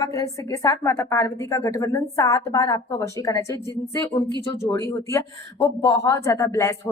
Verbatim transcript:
के साथ माता पार्वती का गठबंधन सात बार आपको अवश्य करना चाहिए, जिनसे उनकी जो जोड़ी होती है वो बहुत ज्यादा ब्लेस हो